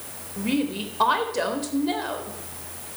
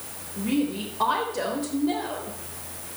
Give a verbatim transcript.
Really, I don't know.